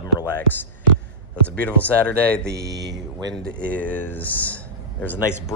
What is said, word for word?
relax. So it's a beautiful Saturday. The wind is, there's a nice breeze.